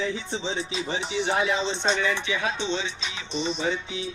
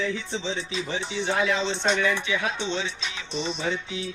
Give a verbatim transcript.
हीच भरती भरती झाल्यावर सगळ्यांचे हात वरती. हो भरती